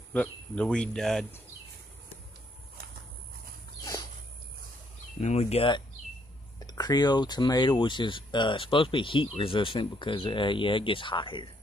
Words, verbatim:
Look, the weed died. And then we got Creole tomato, which is uh, supposed to be heat resistant because uh, yeah, it gets hot here.